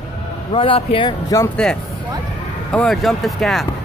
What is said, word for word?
Run up here, jump this. What? I want to jump this gap.